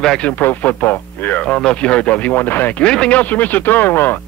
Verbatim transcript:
Action Pro Football. Yeah. I don't know if you heard that, but he wanted to thank you. Anything else for Mister Throw Ron?